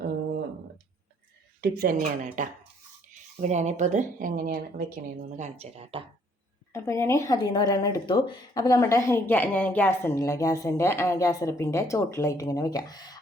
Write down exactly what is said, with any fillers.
Tips തന്നെയാണ് കേട്ടോ. അപ്പോൾ ഞാനിപ്പോൾ അത് എങ്ങനെയാണ് വെക്കണതെന്നൊന്ന് കാണിച്ചു തരാം കേട്ടോ. അപ്പോൾ ഞാൻ അതിൽ നിന്ന് ഒരെണ്ണം എടുത്തു. അപ്പോൾ നമ്മുടെ ഗ്യാസ് ഉണ്ടല്ലോ, ഗ്യാസിൻ്റെ ഗ്യാസ് അടുപ്പിൻ്റെ ചോട്ടിലായിട്ട് ഇങ്ങനെ വെക്കാം.